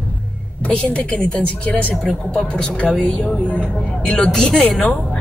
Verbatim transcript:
Hay gente que ni tan siquiera se preocupa por su cabello y, y lo tiene, ¿no?